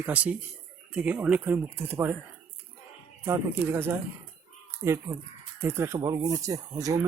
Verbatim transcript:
কাশি থেকে অনেকখানি মুক্ত হতে পারে। তারপর কি দেখা যায়, এরপর তেঁতুল একটা বড় গুণ হচ্ছে হজম।